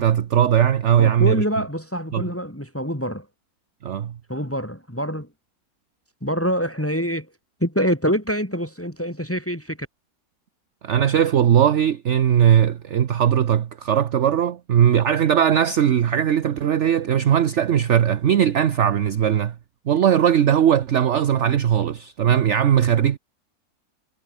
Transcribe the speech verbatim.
بتاعت التراضة يعني، اه يا اه عم هي كل ده مش. بقى، بص يا صاحبي، كل ده اتفضل. بقى مش موجود بره. اه. مش موجود بره. بره بره احنا ايه؟ انت ايه؟ طب انت انت بص، انت انت شايف ايه الفكره؟ انا شايف والله ان انت حضرتك خرجت بره، م- عارف انت بقى نفس الحاجات اللي انت بتقولها ديت يا مش مهندس، لا دي مش فارقه مين الانفع بالنسبه لنا. والله الراجل ده هو لا مؤاخذه ما اتعلمش خالص، تمام يا عم، خريج